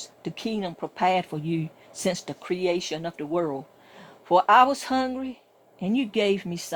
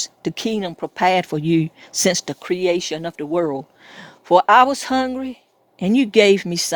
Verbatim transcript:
the kingdom prepared for you since the creation of the world. For I was hungry, and you gave me something